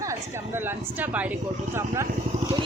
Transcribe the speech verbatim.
আজকে আমরা লাঞ্চটা বাইরে করবো, তো আমরা